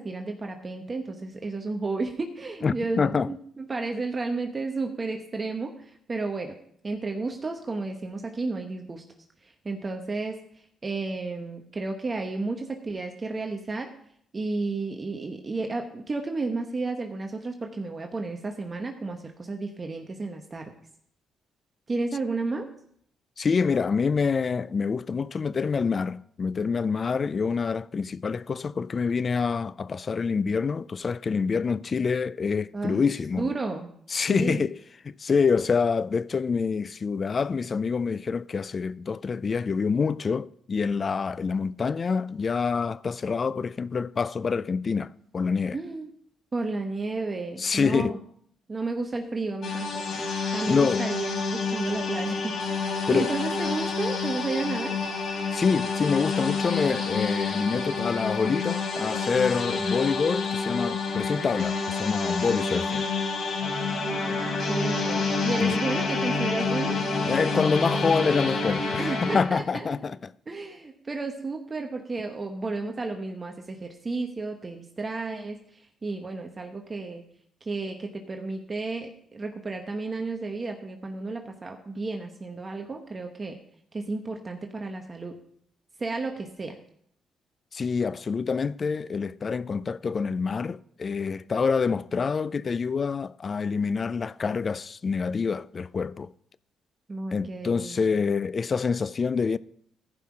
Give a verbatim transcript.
tiran de parapente, entonces eso es un hobby. Yo- me parece realmente súper extremo, pero bueno, entre gustos, como decimos aquí, no hay disgustos. Entonces, em, creo que hay muchas actividades que realizar y, y- y, ah, quiero que me des más ideas de algunas otras porque me voy a poner esta semana como a hacer cosas diferentes en las tardes. ¿Tienes alguna más? Sí, mira, a mí me, me gusta mucho meterme al mar. Meterme al mar y una de las principales cosas porque me vine a, a pasar el invierno. Tú sabes que el invierno en Chile es Ah, es crudísimo. duro, Sí, sí. sí, o sea, de hecho en mi ciudad mis amigos me dijeron que hace dos, tres días llovió mucho y en la, en la montaña ya está cerrado, por ejemplo, el paso para Argentina por la nieve. Por la nieve. Sí, No, no me gusta el frío a mí. También no, estaría buscando la playa. ¿Y pero entonces te gusta? ¿Te gusta ir a nadar? sí, sí, me gusta mucho. Me, eh, me meto a las olitas a hacer bodyboard, que se llama, pero sin tabla, que se llama body surfing. Súper. ¿Y eres Y bueno? ¿Te consideras bueno? eh, cuando más joven era mejor. Pero súper, porque o, volvemos a lo mismo, haces ejercicio, te distraes y bueno, es algo que, que, que te permite recuperar también años de vida, porque cuando uno la pasa bien haciendo algo, creo que, que es importante para la salud, sea lo que sea. Sí, absolutamente. El estar en contacto con el mar eh, está ahora demostrado que te ayuda a eliminar las cargas negativas del cuerpo. Ok. Entonces, esa sensación de bienestar